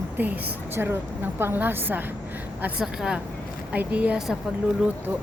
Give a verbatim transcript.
taste, charot, ng panglasa at saka idea sa pagluluto